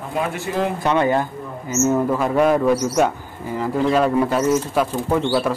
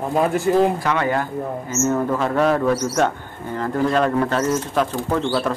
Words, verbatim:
Sama aja sih Om. Sama ya. Iya. Ini untuk harga dua juta. Nanti untuk yang lagi mencari Cutah Jongko juga terus